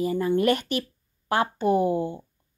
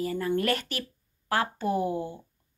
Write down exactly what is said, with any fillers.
Yan ang lehti papo.